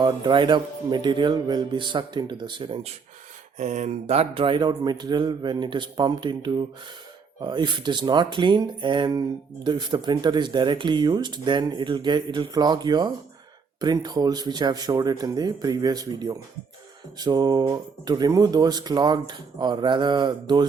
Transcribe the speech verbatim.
uh, dried up material will be sucked into the syringe, and that dried out material, when it is pumped into, uh, if it is not clean and the, if the printer is directly used, then it'll get it'll clog your print holes, which I have showed it in the previous video. So to remove those clogged, or rather those